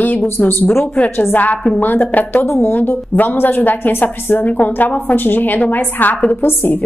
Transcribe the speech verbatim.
amigos, nos grupos de WhatsApp, manda para todo mundo. Vamos ajudar quem está precisando encontrar uma fonte de renda o mais rápido possível.